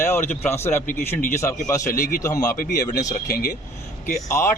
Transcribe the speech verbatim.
और जब transfer application DJ साहब के पास चलेगी तो हम वहाँ पे भी एविडेंस रखेंगे कि आठ